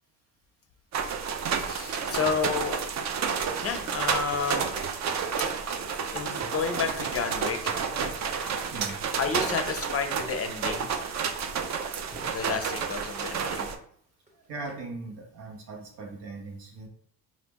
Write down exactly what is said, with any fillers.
So, yeah, um, going back to John Wick, are you satisfied with the ending? The last sequence of the ending? Yeah, I think that I'm satisfied with the endings.